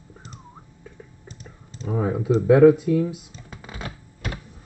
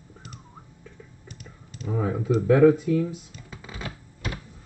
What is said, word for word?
Alright, onto the better teams.